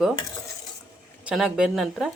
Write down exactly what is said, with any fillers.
ಚೆನ್ನಾಗಿ ಬೆಂದ ನಂತರ